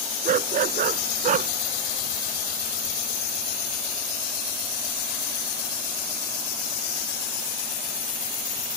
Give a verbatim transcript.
(no speech)